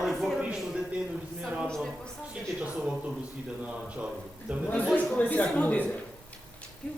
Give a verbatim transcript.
Двохрічну дитину візьми рано. Скільки часов автобус їде на Чару? Це не вісім годин.